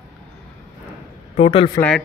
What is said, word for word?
Total flat